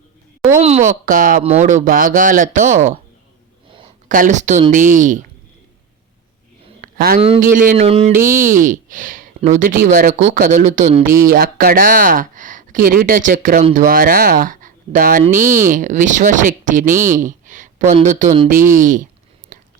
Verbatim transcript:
ఓం యొక్క మూడు భాగాలతో కలుస్తుంది. అంగిలి నుండి నుదుటి వరకు కదులుతుంది. అక్కడ కిరీట చక్రం ద్వారా దాన్ని విశ్వశక్తిని పొందుతుంది.